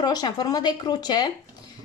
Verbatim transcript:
roșia în formă de cruce